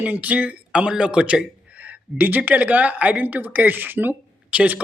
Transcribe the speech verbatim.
నుంచి అమల్లోకి వచ్చాయి. డిజిటల్గా ఐడెంటిఫికేషన్ చేసుకో